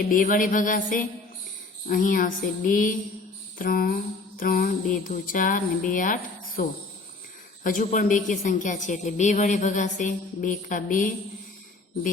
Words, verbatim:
બે વડે ભગાશે, અહીં આવશે બે, ત્રણ, ત્રણ, બે દુ ચાર ને બે આઠ સો. હજુ પણ બે કી સંખ્યા છે એટલે બે વડે ભગાશે, બે કા બે,